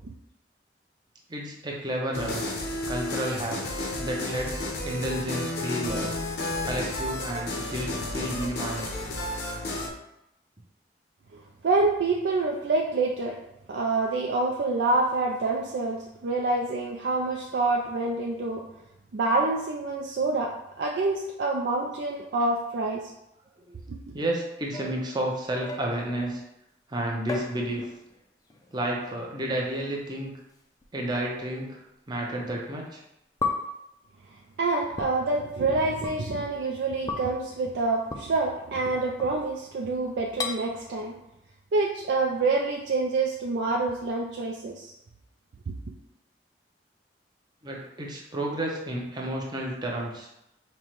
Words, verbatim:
It's a clever cultural hack that lets indulgence feel uh, collective and still feel minimalistic. When people reflect later, uh, they often laugh at themselves, realizing how much thought went into balancing one soda against a mountain of fries. Yes, it's a mix of self awareness and disbelief. Like, uh, did I really think a diet drink mattered that much? And uh, that realization usually comes with a shrug and a promise to do better next time, which uh, rarely changes tomorrow's lunch choices. But it's progress in emotional terms.